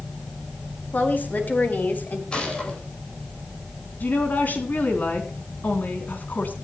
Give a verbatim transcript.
Chloe slid to her knees and... You know what I should really like? Only, of course,